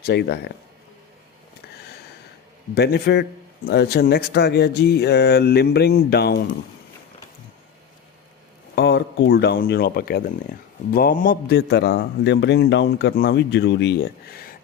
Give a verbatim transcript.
ਚਾਹੀਦਾ ਹੈ। ਬੈਨੀਫਿਟ ਅੱਛਾ ਨੈਕਸਟ ਆ ਗਿਆ ਜੀ ਲਿੰਬਰਿੰਗ ਡਾਊਨ ਔਰ ਕੂਲ ਡਾਊਨ ਜਿਹਨੂੰ ਆਪਾਂ ਕਹਿ ਦਿੰਦੇ ਹਾਂ। ਵਾਰਮ ਅਪ ਦੇ ਤਰ੍ਹਾਂ ਲਿੰਬਰਿੰਗ ਡਾਊਨ ਕਰਨਾ ਵੀ ਜ਼ਰੂਰੀ ਹੈ।